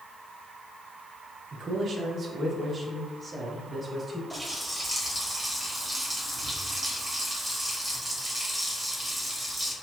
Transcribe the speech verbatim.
The cool assurance with which he said this was too...